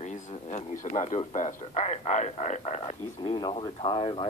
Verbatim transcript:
He's, uh, he said, "Now do it faster." I, I, I, I. He's mean all the time. I